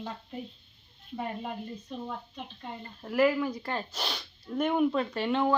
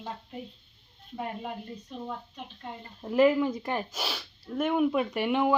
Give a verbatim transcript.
लागतंय बाहेर लागली सुरुवात चटकायला. लय म्हणजे काय लय ऊन पडतंय. नऊ